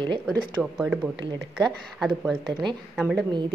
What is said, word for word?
ഒരു സ്റ്റോപ്പേർഡ് ബോട്ടിൽ എടുക്കുക. അതുപോലെ തന്നെ നമ്മുടെ മീതി